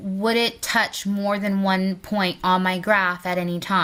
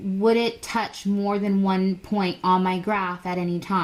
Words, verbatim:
would it touch more than one point on my graph at any time?